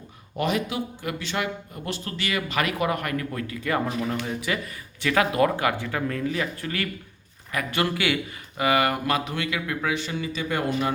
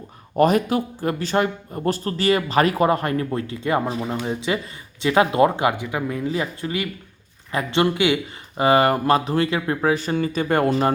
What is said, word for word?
অহেতুক বিষয়বস্তু দিয়ে ভারী করা হয়নি বইটিকে আমার মনে হয়েছে। যেটা দরকার, যেটা মেনলি অ্যাকচুয়ালি একজনকে মাধ্যমিকের প্রিপারেশন নিতে বা অন্যান্য